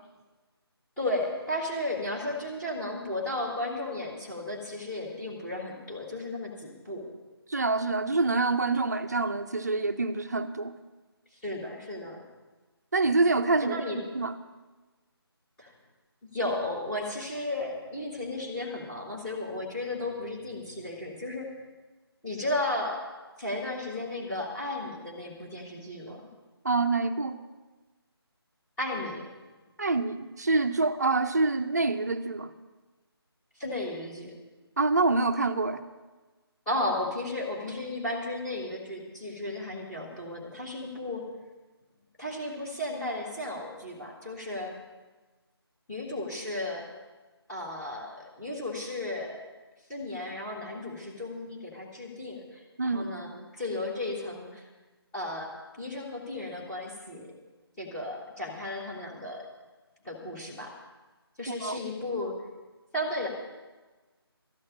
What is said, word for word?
对，但是你要说真正能博到观众眼球的，其实也并不是很多，就是那么几部。是啊是啊，就是能让观众买账的，其实也并不是很多。是的，是的。那你最近有看什么那你吗？有，我其实因为前期时间很忙嘛，所以我我追的都不是近期的剧，就是你知道前一段时间那个《爱你》的那部电视剧吗？哦，哪一部？《爱你》爱你是中啊、是内娱的剧吗？是内娱的剧。啊，那我没有看过哎。哦，我平时我平时一般追内娱的剧剧追的还是比较多的。它是一部它是一部现代的现偶剧吧，就是女主是呃女主是失眠，然后男主是中医给她治病，然后嗯呢就由这一层呃医生和病人的关系，这个展开了他们两个的故事吧，就是是一部相对的